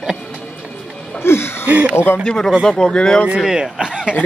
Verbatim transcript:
Ukamjibu tukazao kuogelea.